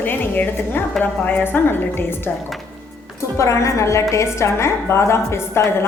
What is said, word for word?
நீங்கள் எடுத்துக்கங்க, அப்போ தான் பாயாசம் நல்ல டேஸ்ட்டாக இருக்கும். சூப்பரான நல்ல டேஸ்ட்டான பாதாம் பிஸ்தா இதெல்லாம்